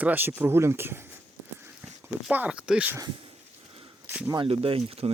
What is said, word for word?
кращі прогулянки, коли парк, тиша, немає людей, ніхто не